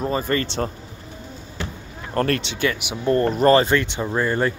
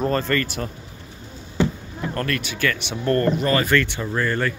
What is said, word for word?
Ryvita. I need to get some more Ryvita really.